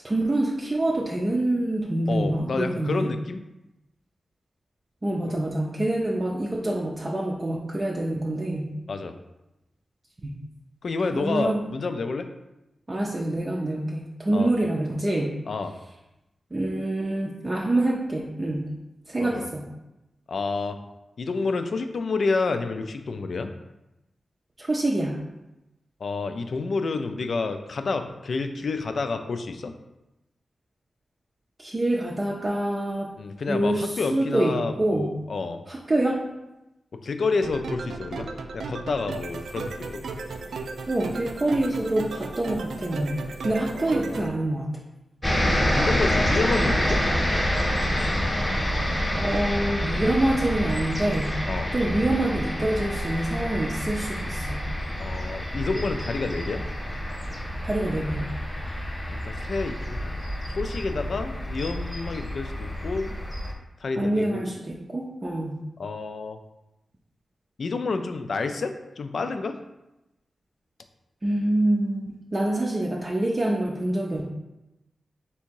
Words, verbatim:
동물원에서 키워도 되는 어, 동물인가? 나 약간 그런 모르겠네. 느낌? 어, 맞아, 맞아. 걔네는 막 이것저것 막 잡아먹고 막 그래야 되는 건데. 맞아. 그치. 그럼 이번에 너가 그러면, 문제 한번 내볼래? 알았어. 이제 내가 한번 내볼게. 어, 동물이라 그랬지? 아, 음, 아, 한번 해볼게. 음, 좋아, 좋아. 생각했어. 아, 이 동물은 초식 동물이야? 아니면 육식 동물이야? 초식이야. 어, 이 동물은 우리가 가다, 길, 길 가다가 볼 수 있어? 길 가다가 음, 그냥 뭐 볼 학교 수도 옆이나 뭐, 있고, 어, 학교 옆? 뭐 길거리에서 볼 수 있어, 우리가? 그냥 걷다가 뭐 그런 느낌으로. 어, 길거리에서도 봤던 것 같아. 근데 학교 옆은 아닌 것 같아. 조금 더 좀 위험한 동물이야? 어, 위험하지는 않은데, 어, 좀 위험하게 느껴질 수 있는 상황이 있을 수도 있어. 어, 이 동물은 다리가 네 개야? 다리가 네 개야. 그러니까 새 소식에다가 위험하게 느낄 수도 있고 다리 네 안 위험할 개고. 수도 있고, 어. 어, 이 동물은 좀 날쌔? 좀 빠른가? 음, 나는 사실 얘가 달리기 하는 걸 본 적이